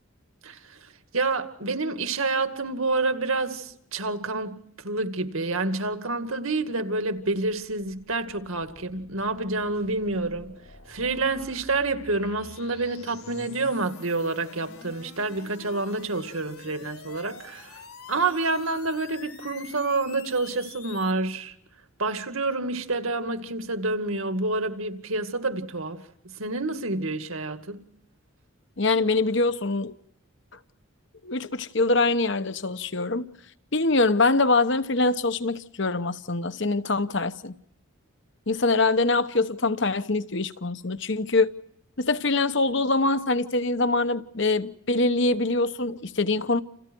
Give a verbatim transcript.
Ya benim iş hayatım bu ara biraz çalkantılı gibi. Yani çalkantı değil de böyle belirsizlikler çok hakim. Ne yapacağımı bilmiyorum. Freelance işler yapıyorum. Aslında beni tatmin ediyor maddi olarak yaptığım işler. Birkaç alanda çalışıyorum freelance olarak. Ama bir yandan da böyle bir kurumsal alanda çalışasım var. Başvuruyorum işlere ama kimse dönmüyor. Bu ara bir piyasada bir tuhaf. Senin nasıl gidiyor iş hayatın? Yani beni biliyorsun üç buçuk yıldır aynı yerde çalışıyorum. Bilmiyorum ben de bazen freelance çalışmak istiyorum aslında. Senin tam tersin. İnsan herhalde ne yapıyorsa tam tersini istiyor iş konusunda. Çünkü mesela freelance olduğu zaman sen istediğin zamanı e, belirleyebiliyorsun. İstediğin konu